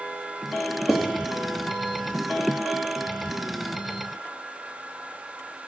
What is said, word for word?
(no speech)